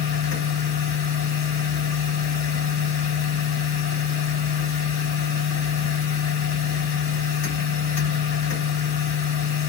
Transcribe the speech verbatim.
(no speech)